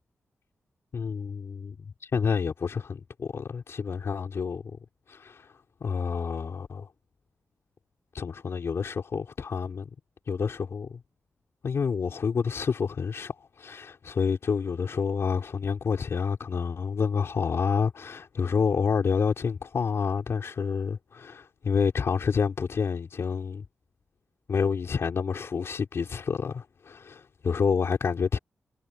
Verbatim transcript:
嗯，现在也不是很多了，基本上就，呃，怎么说呢？有的时候他们，有的时候，因为我回国的次数很少，所以就有的时候啊，逢年过节啊，可能问个好啊，有时候偶尔聊聊近况啊，但是因为长时间不见，已经没有以前那么熟悉彼此了，有时候我还感觉挺